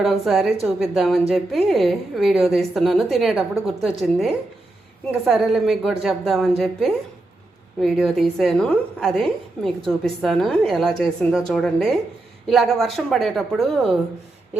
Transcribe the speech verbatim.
ఒకసారి చూపిద్దామని చెప్పి వీడియో తీస్తున్నాను. తినేటప్పుడు గుర్తొచ్చింది, ఇంకా సరేలే మీకు కూడా చెప్దామని చెప్పి వీడియో తీసాను. అది మీకు చూపిస్తాను ఎలా చేసిందో చూడండి. ఇలాగ వర్షం పడేటప్పుడు